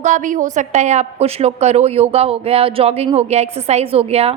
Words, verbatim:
योगा भी हो सकता है, आप कुछ लोग करो, योगा हो गया, जॉगिंग हो गया, एक्सरसाइज हो गया,